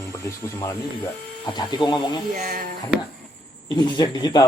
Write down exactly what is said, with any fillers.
berdiskusi malam ini juga hati-hati kok ngomongnya, yeah. Karena ini jejak digital.